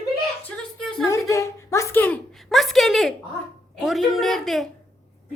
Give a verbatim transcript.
Çık istiyorsan. Nerede? Maskeli. Maskeli. Aa, goril nerede?